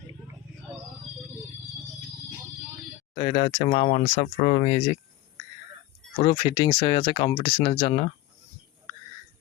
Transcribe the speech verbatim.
তো এটা হচ্ছে মা মনসা প্রো মিউজিক, পুরো ফিটিংস হয়ে গেছে কম্পিটিশনের জন্য।